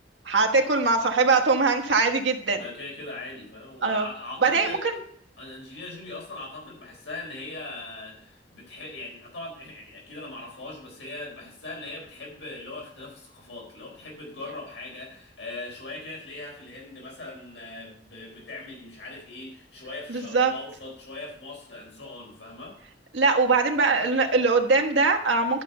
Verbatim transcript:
هتاكل مع صاحبها توم هانكس عادي ده جدا. كده كده عادي فاهم، اه بعدين واعتقد ممكن. انا انجلينا جولي اصلا اعتقد بحسها ان هي بتحب، يعني طبعا يعني اكيد انا ما اعرفهاش، بس هي بحسها ان هي بتحب اللي هو اختلاف الثقافات، اللي هو بتحب تجرب حاجه. آه، شويه كده تلاقيها في الهند مثلا، آه، ب- بتعمل مش عارف ايه، شويه في الشرق بالظبط. الاوسط، شويه في مصر اند سو اون، فاهمه؟ لا وبعدين بقى اللي قدام ده، آه، ممكن